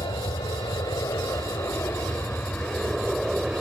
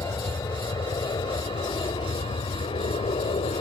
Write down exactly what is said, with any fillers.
(no speech)